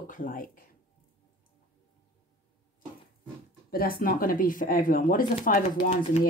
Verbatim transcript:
look like. But that's not going to be for everyone. What is the Five of Wands in the